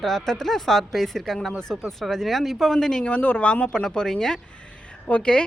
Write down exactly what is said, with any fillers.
அர்த்தத்தில் சார் பேசியிருக்காங்க நம்ம சூப்பர் ஸ்டார் ரஜினிகாந்த். இப்போ வந்து நீங்கள் வந்து ஒரு வார்ம் அப் பண்ண போகிறீங்க. ஓகே,